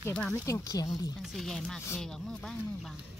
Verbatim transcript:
เก็บว่ามันจังเขียงดีมันสีใหญ่มากเลยกับมือบ้างมือบาง